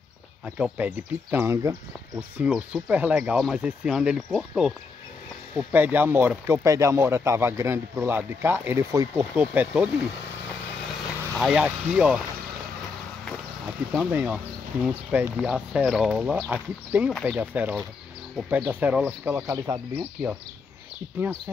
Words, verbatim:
Aqui é o pé de pitanga, o senhor super legal, mas esse ano ele cortou o pé de amora, porque o pé de amora estava grande pro lado de cá, ele foi e cortou o pé todinho. Aí aqui, ó, aqui também, ó, tem uns pés de acerola, aqui tem o pé de acerola. O pé de acerola fica localizado bem aqui, ó. E tem acerola.